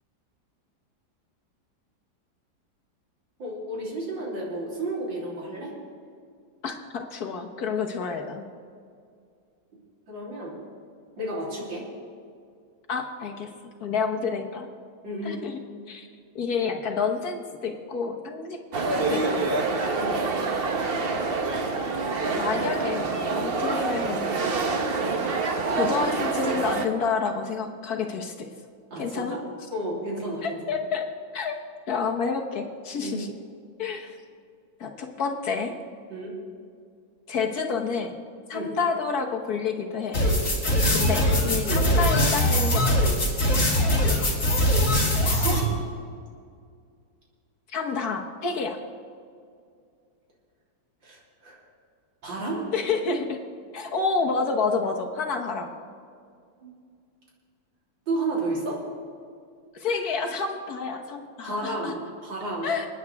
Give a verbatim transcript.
어, 우리 심심한데 뭐 스무고개 이런 거 할래? 아, 좋아. 그런 거 좋아해, 나. 그러면 내가 맞출게. 아, 알겠어. 그럼 내가 문제 낼까? 음, 이게 약간 넌센스도 있고 상식도 있고 만약에 아무튼 고정시키지는 않는다라고 생각하게 될 수도 있어. 아, 진짜? 괜찮아? 어, 괜찮아, 괜찮아. 자, 한번 해볼게. 음, 자, 첫 번째. 음, 제주도는 음. 삼다도라고 불리기도 해. 근데 이 삼다리라는 게 삼다, 팩이야. 바람? 오, 맞아, 맞아, 맞아. 하나 가라. 또 하나 더 있어? 세 개야, 삼다야, 삼다. 바람, 바람.